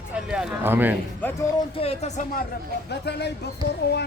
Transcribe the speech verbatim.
ጸልያለሁ። አሜን። በቶሮንቶ የተሰማረቀ በተለይ በፎር ኦ ዋን